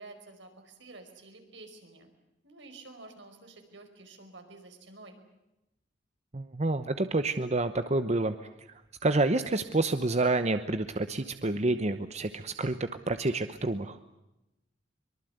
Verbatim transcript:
появляется запах сырости или плесени. Ну, еще можно услышать легкий шум воды за стеной. Мгм. Это точно, да, такое было. Скажи, а есть ли способы заранее предотвратить появление вот всяких скрытых протечек в трубах?